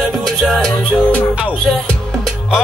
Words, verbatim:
Oh.